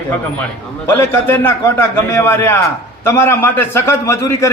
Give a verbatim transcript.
ભલે કતેરના કોટા ગમે એવા રહ્યા તમારા માટે સખત મજૂરી કરી